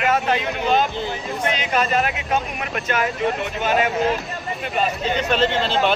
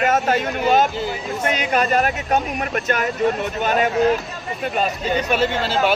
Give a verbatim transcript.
क्या तायुन हुआ, उससे ये कहा जा रहा है कि कम उम्र बच्चा है जो नौजवान है वो उसमें ब्लास्ट। देखिए पहले भी मैंने बात